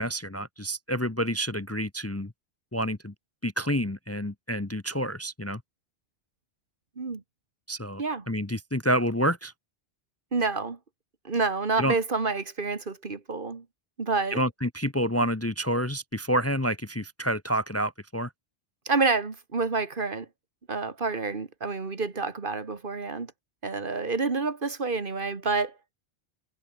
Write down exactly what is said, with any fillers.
messy or not. Just everybody should agree to wanting to be clean and and do chores, you know? Mm. So, Yeah. I mean, do you think that would work? No. No, You not don't based on my experience with people, you but don't think people would wanna do chores beforehand, like, if you try to talk it out before? I mean, I've with my current, uh, partner, I mean, we did talk about it beforehand, and, uh, it ended up this way anyway, but